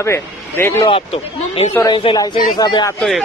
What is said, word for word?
देख लो आप तो इंश्योरेंस लाइसेंस सब है आप तो।